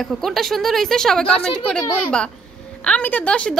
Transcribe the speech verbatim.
দেখো কোনটা সুন্দর হয়েছে সবাই কমেন্ট করে বলবা। আমি তো দশে